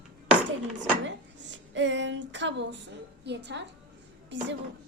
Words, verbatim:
İstediğiniz gibi. Ee, kab olsun yeter. Bizde bu